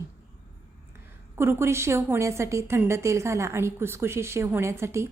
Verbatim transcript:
कुरकुरीत शेव होण्यासाठी थंड तेल घाला आणि खुसखुशीत शेव होण्यासाठी